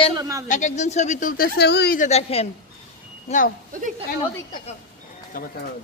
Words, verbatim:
এক একজন ছবি তুলতেছে, ওই যে দেখেন। নাও